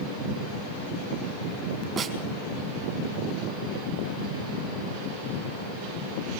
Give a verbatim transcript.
(no speech)